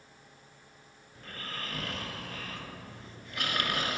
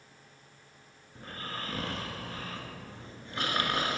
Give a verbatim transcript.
(no speech)